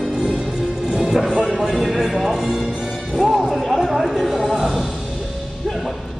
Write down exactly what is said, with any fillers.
これもいいねえぞ。コートに穴が開いてるから。